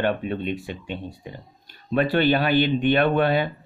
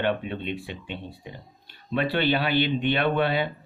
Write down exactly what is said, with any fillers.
आप लोग लिख सकते हैं इस तरह। बच्चों यहाँ ये दिया हुआ है